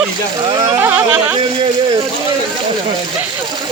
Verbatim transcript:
Iya.